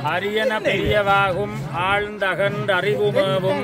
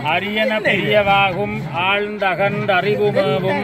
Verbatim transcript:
அரியன பெரியவாகும் ஆழ்ந்தகன்றறிவுமேவும்